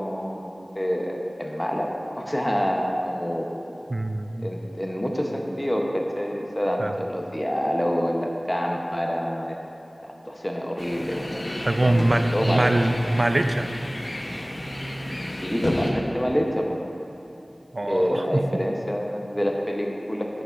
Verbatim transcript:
eh, es mala. O sea, como en, Mm, en muchos sentidos, ¿cachai? O sea, tanto en claro. los diálogos, en las cámaras, en las actuaciones horribles, Está como mal, todo mal, malo. mal hecha. Sí, totalmente mal hecha, po. Eh, a Oh, diferencia de las películas